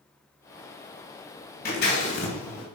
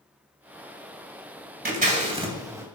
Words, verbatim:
(no speech)